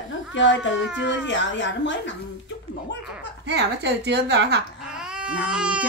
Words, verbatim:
Nó chơi từ trưa giờ giờ nó mới nằm chút ngủ chút á. Thế nào nó chơi từ trưa giờ hả? Nằm